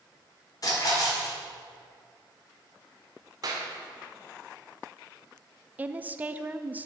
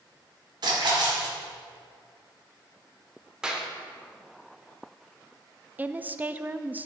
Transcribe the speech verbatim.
In the stateroom,